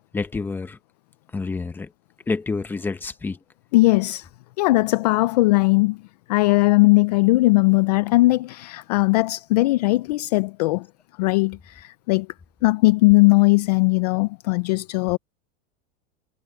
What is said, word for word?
Let your re- let your results speak. Yes. Yeah, that's a powerful line. I, I mean, like, I do remember that. And, like, uh, that's very rightly said, though, right? Like, not making the noise and, you know, uh, just uh,